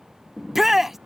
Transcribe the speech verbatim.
Pissed!